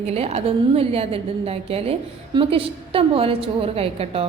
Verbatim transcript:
എങ്കിൽ അതൊന്നും ഇല്ലാതെ ഉണ്ടാക്കിയാൽ നമുക്ക് ഇഷ്ടം പോലെ ചോറ് കഴിക്കട്ടോ.